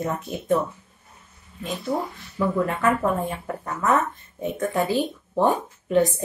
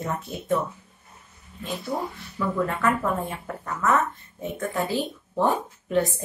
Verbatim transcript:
laki-laki itu. Yaitu menggunakan pola yang pertama, yaitu tadi what plus